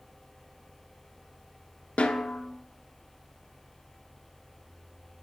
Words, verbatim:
(no speech)